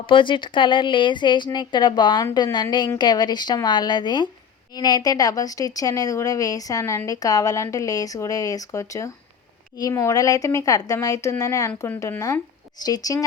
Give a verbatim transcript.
Opposite colour Lay's వేసిన ఇక్కడ బాగుంటుందండి, ఇంకా ఎవరి ఇష్టం వాళ్ళది. నేనైతే డబల్ స్టిచ్ అనేది కూడా వేసానండి, కావాలంటే లేస్ కూడా వేసుకోవచ్చు. ఈ మోడల్ అయితే మీకు అర్థమవుతుందని అనుకుంటున్నా. స్టిచ్చింగ్